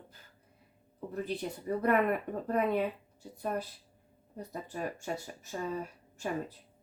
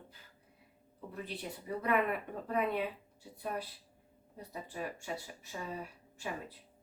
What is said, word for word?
ubrudzicie sobie ubranie, ubranie czy coś, wystarczy prze, prze, przemyć.